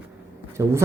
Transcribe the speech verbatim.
자, 우선